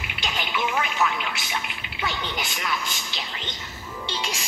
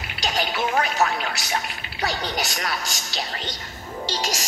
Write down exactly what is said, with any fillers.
Get a grip on yourself. Lightning is not scary. It is